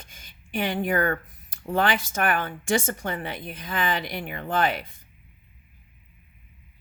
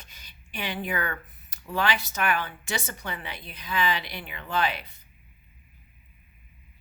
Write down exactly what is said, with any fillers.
in your lifestyle and discipline that you had in your life.